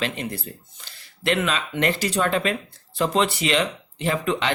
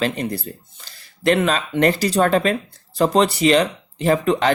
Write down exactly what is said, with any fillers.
pen in this way. Then uh, next is what happen. Suppose here you have to